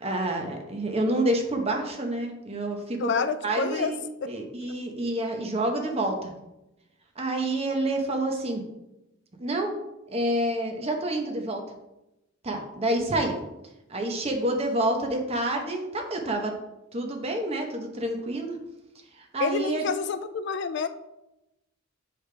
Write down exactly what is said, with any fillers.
Ah, eu não deixo por baixo, né? Eu fico Claro, eu te raiva conheço. e, e, e, e jogo de volta. Aí ele falou assim: não, é, já tô indo de volta. Tá, daí saiu. Aí chegou de volta de tarde, tá, eu tava tudo bem, né? Tudo tranquilo. Ele Aí não ele... fica só pra tomar remédio.